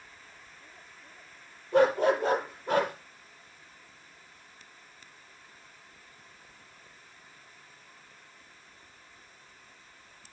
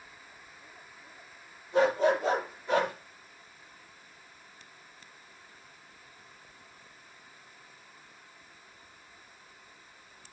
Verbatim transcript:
(no speech)